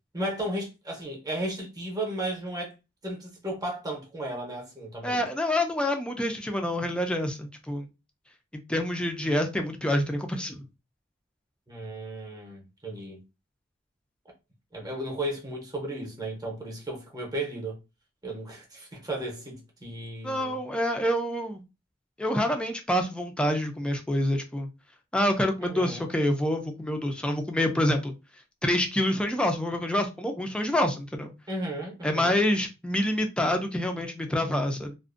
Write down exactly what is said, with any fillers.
não é tão, res- assim, é restritiva, mas não é. Você não precisa se preocupar tanto com ela, né? Assim, também. É, não, ela não é muito restritiva, não. A realidade é essa. Tipo, em termos de dieta, tem muito pior, não tem nem comparação. Hum, entendi. É, Eu não conheço muito sobre isso, né? Então, por isso que eu fico meio perdido. Eu nunca tive que fazer esse tipo de. Não, é, eu. Eu raramente passo vontade de comer as coisas. É tipo, ah, eu quero comer doce, Uhum, ok, eu vou, vou comer o doce. Só não vou comer, por exemplo, três quilos de sonho de valsa. Vou comer sonho de valsa? Como alguns sonhos de valsa, entendeu? uhum, É uhum. mais me limitar do que realmente me travar, sabe?